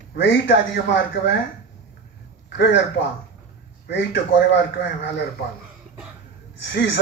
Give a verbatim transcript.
Wait அதிகமாக இருக்கவன் கீழே இருப்பான், வெயிட்டு குறைவாக இருக்கவன் மேலே இருப்பான். சீசன்